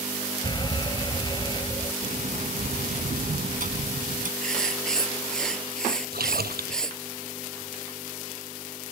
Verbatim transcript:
(no speech)